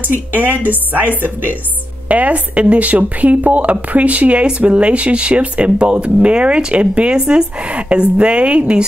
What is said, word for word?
and decisiveness. S, initial people, appreciates relationships in both marriage and business as they need